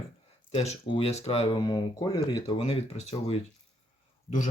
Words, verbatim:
теж у яскравому кольорі, то вони відпрацьовують